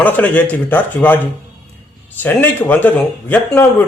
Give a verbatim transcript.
மனசில் ஏற்றிக்கிட்டார் சிவாஜி. சென்னைக்கு வந்ததும் வியட்நாம் வீடு